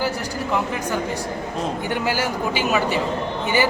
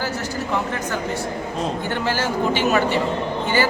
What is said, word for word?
Just ಇದು concrete surface ಇದ್ರ ಮೇಲೆ ಒಂದು ಕೋಟಿಂಗ್ ಮಾಡ್ತೀವಿ. ಇದೇ